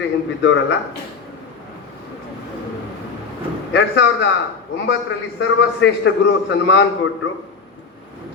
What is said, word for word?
ಬಿದ್ದವರಲ್ಲ. ಎರಡ್ ಸಾವಿರದ ಒಂಬತ್ತರಲ್ಲಿ ಸರ್ವಶ್ರೇಷ್ಠ ಗುರು ಸನ್ಮಾನ್ ಕೊಟ್ಟರು.